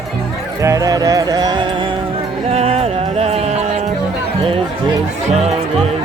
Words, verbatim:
Da da da da da da da. It's just so